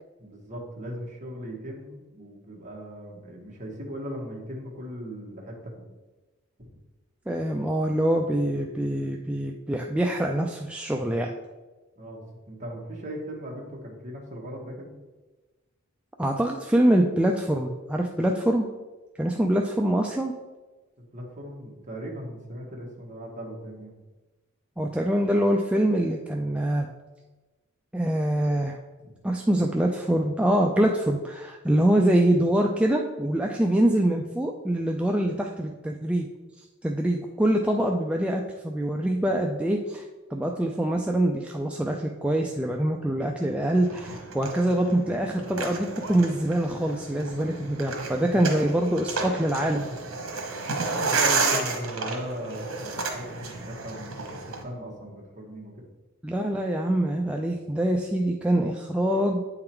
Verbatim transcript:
بالظبط، لازم الشغل يتم، وبيبقى مش هيسيبه الا لما يتم كل حته. فاهم، اه اللي هو بي بي بي بي- بيحرق نفسه في الشغل يعني. اه، انت مفيش اي فيلم قابلته كان فيه نفس الغلط ده كده؟ اعتقد فيلم البلاتفورم، عارف بلاتفورم؟ كان اسمه بلاتفورم اصلا. البلاتفورم تقريبا سمعت الاسم ده عدى على قدامي يعني. هو تقريبا ده اللي هو الفيلم اللي كان آه اسمه ذا بلاتفورم، اه بلاتفورم. اللي هو زي دوار كده، والاكل بينزل من فوق للادوار اللي تحت بالتدريج. تدريج، كل طبقه بيبقى ليها اكل، فبيوريك بقى قد ايه الطبقات اللي فوق مثلا بيخلصوا الاكل الكويس، اللي بعدين ياكلوا الاكل الاقل، وهكذا لغايه ما تلاقي اخر طبقه دي بتاكل من الزباله خالص، اللي هي زباله البتاع. فده كان زي برضه اسقاط للعالم. اه الفيلم ده بيفهم بيفهم اصلا من الاخراج مين وكده. لا لا يا عم، عيب عليك، ده يا سيدي كان اخراج